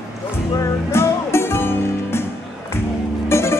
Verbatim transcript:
No, sir, no.